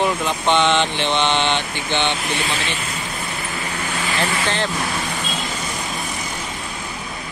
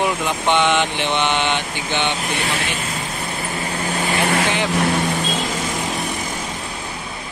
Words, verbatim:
delapan lewat tiga puluh lima menit. N P M